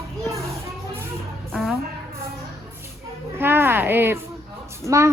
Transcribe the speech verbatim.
เอาค่ะเอมา